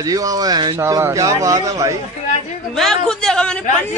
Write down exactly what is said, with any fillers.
जी क्या बात है भाई, मैं खुद देखा मैंने।